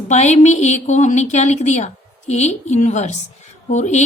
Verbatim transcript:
bye में ए को हमने क्या लिख दिया, ए इनवर्स, और ए